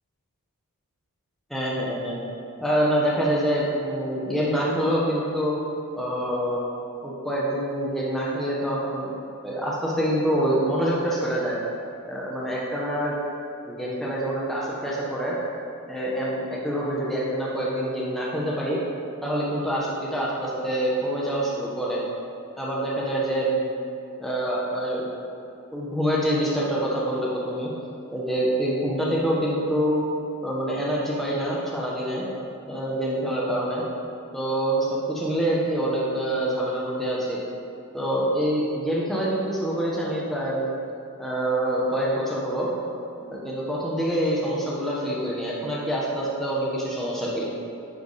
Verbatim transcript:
হ্যাঁ, হ্যাঁ, হ্যাঁ। আর না দেখা যায় যে উম, গেম না খেললেও কিন্তু আহ, কয়েকদিন গেম না খেললে তখন আস্তে আস্তে কিন্তু ওই মনোযোগটা সরে যায়। আহ, মানে একটানা গেম খেলায় যেমন একটা আসক্তি আসা পড়ে, আহ, এম- একইভাবে যদি একটানা কয়েকদিন গেম না খেলতে পারি তাহলে কিন্তু আসক্তিটা আস্তে আস্তে কমে যাওয়া শুরু করে। আবার দেখা যায় যে উম, আহ, আহ, ঘুমের যে ডিস্টার্বটার কথা বললে তো তুমি, এই যে এই ঘুমটা থেকেও কিন্তু আহ, মানে এনার্জি পাই না সারাদিনে গেম খেলার কারণে। তো সবকিছু মিলে আর কি অনেক আহ, ঝামেলার মধ্যে আছি। তো এই গেম খেলা কিন্তু শুরু করেছি আমি প্রায় আহ কয়েক বছর হলো, কিন্তু প্রথম দিকে এই সমস্যাগুলো ফিল করিনি, এখন আর কি আস্তে আস্তে অনেক বেশি সমস্যা ফিল